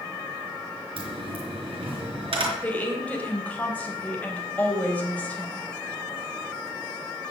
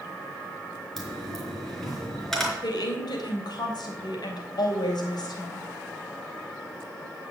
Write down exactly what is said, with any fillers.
They aimed at him constantly and always missed him.